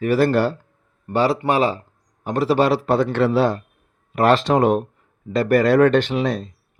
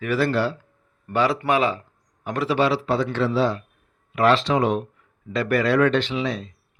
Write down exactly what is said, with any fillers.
ఈ విధంగా భారత్మాల అమృత భారత్ పథకం క్రింద రాష్ట్రంలో డెబ్బై రైల్వే స్టేషన్లని